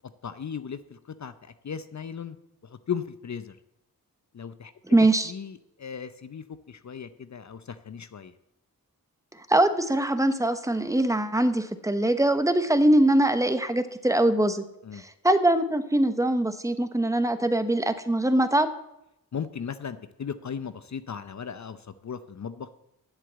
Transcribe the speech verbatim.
قطّعيه ولفّي القطع في أكياس نايلون وحطّيهم في الفريزر، لو تحبّي ماشي. تاكليه آآ سيبيه يفُك شوية كده أو سخّنيه شوية. أوقات بصراحة بانسى أصلًا إيه اللي عندي في التلاجة، وده بيخلّيني إن أنا ألاقي حاجات كتير أوي باظت. إمم. هل بقى مثلًا في نظام بسيط ممكن إن أنا أتابع بيه الأكل من غير ما أتعب؟ ممكن مثلًا تكتبي قايمة بسيطة على ورقة أو سبورة في المطبخ،